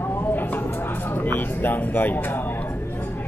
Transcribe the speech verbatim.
イースタンガイア。